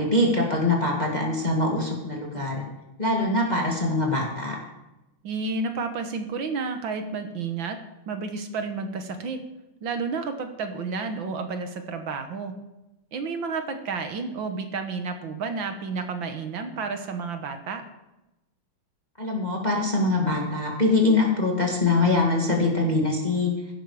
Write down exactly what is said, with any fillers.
Hindi kapag napapadaan sa mausok na lugar, lalo na para sa mga bata. Eh, napapansin ko rin na kahit mag-ingat, mabilis pa rin magkasakit, lalo na kapag tag-ulan o abala sa trabaho. Eh, may mga pagkain o bitamina po ba na pinakamainam para sa mga bata? Alam mo, para sa mga bata, piliin ang prutas na mayaman sa vitamina C